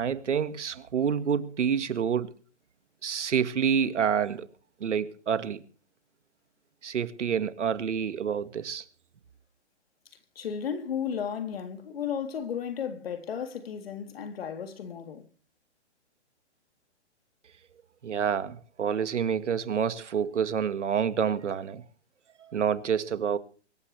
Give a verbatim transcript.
I think school could teach road safely and like early safety and early about this. Children who learn young will also grow into better citizens and drivers tomorrow. Yeah, policymakers must focus on long term planning, not just about